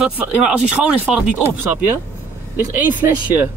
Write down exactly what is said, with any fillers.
Ja, maar als hij schoon is, valt het niet op, snap je? Er ligt één flesje.